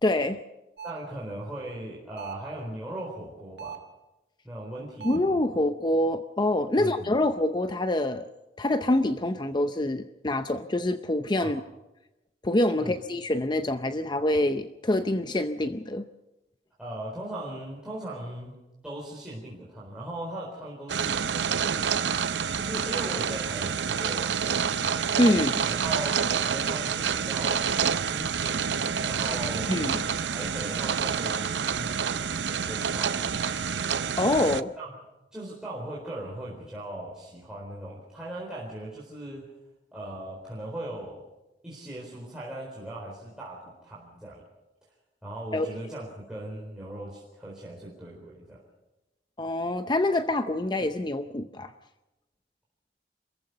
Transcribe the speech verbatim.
对，但可能会呃还有牛肉火锅吧，那种温体牛肉火锅哦，那种牛嗯，肉火锅它的它的汤底通常都是哪种？就是普遍普遍我们可以自嗯。己选的那种，还是它会特定限定的？呃，通常通常都是限定的汤，然后它的汤都是就是因为我在台南住过两年，然嗯后台南的汤是比较清清，然后嗯，台北的话它的清汤的差别，哦，就是但我会个人会比较喜欢那种台南感觉就是呃可能会有一些蔬菜，但是主要还是大骨汤这样，然后我觉得了解。这样子跟牛肉合起来最对味这样。哦，它那个大骨应该也是牛骨吧？